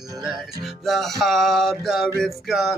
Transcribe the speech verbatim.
The harder it's gonna